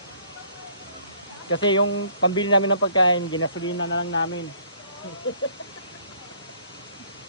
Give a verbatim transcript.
Kasi yung pambili namin ng pagkain, ginasolina na lang namin.